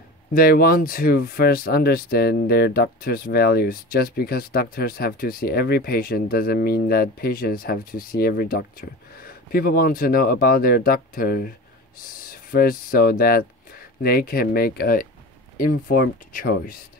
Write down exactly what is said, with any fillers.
They want to first understand their doctor's values. Just because doctors have to see every patient doesn't mean that patients have to see every doctor. People want to know about their doctors first so that they can make an informed choice.